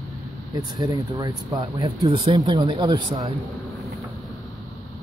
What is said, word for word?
it's hitting at the right spot. We have to do the same thing on the other side.